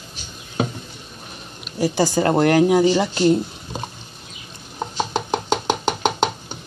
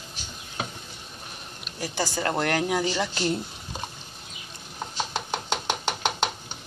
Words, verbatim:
Esta se la voy a añadir aquí.